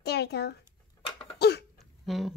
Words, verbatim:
There we go. Mm.